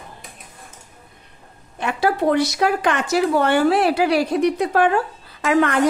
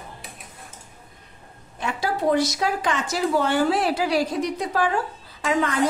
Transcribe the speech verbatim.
একটা পরিষ্কার কাচের বয়মে এটা রেখে দিতে পারো। আর মাঝে